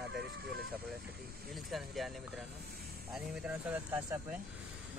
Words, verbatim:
आता रेस्क्यूला सापडण्यासाठी रिलीज करण्यासाठी आणले मित्रांनो. आणि मित्रांनो सगळ्यात खास साप आहे